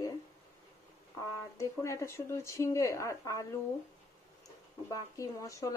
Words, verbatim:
আর দেখুন এটা শুধু ঝিঙে আর আলু, বাকি মশলা